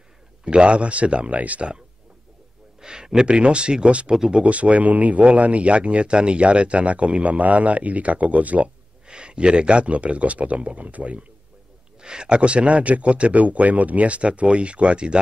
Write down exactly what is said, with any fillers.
Glava sedamnaesta. Ne prinosi Gospodu Bogu svojemu ni vola, ni jagnjeta, ni jareta na kom ima mana ili kako god zlo, jer je gadno pred Gospodom Bogom tvojim. Ako se nađe kod tebe u kojem od mjesta tvojih koja ti da